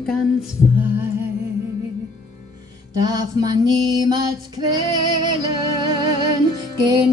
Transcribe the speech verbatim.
Ganz frei darf man niemals quälen, gehen